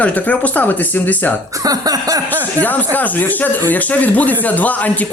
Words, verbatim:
кажуть, так треба поставити сімдесят. Я вам скажу, якщо, якщо відбудеться два антикорпуси,